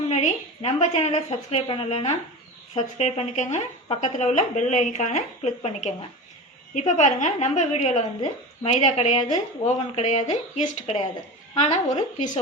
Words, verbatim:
முன்னாடி நம்ம சேனலை சப்ஸ்கிரைப் பண்ணலைன்னா சப்ஸ்கிரைப் பண்ணிக்கோங்க, பக்கத்தில் உள்ள பெல் ஐகானை கிளிக் பண்ணிக்கோங்க. இப்போ பாருங்கள், நம்ம வீடியோவில் வந்து மைதா கிடையாது, ஓவன் கிடையாது, ஈஸ்ட் கிடையாது, ஆனால் ஒரு பீஸோ